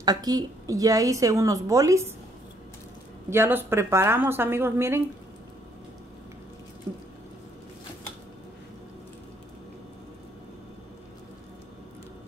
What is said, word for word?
Aquí ya hice unos bolis. Ya los preparamos, amigos, miren.